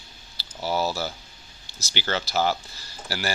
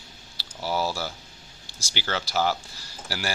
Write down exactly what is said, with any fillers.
all the, the speaker up top, and then